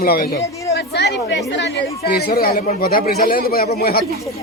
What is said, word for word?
લાવે છે પ્રેશર આલે પણ બધા પ્રેશર લે તો આપણે મોય હાથ